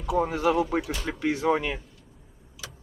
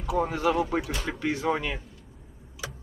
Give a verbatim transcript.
Кого не загубити у сліпій зоні.